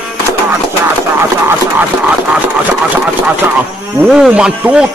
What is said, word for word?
Uh, mantul